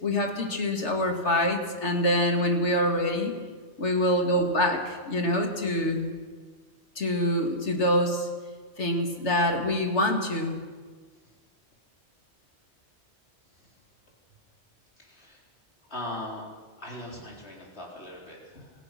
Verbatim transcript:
We have to choose our fights, and then when we are ready, we will go back, you know, to to to those things that we want to. Um, I lost my train of thought a little bit.